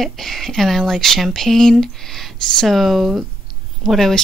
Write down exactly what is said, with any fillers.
and I like champagne. So what I was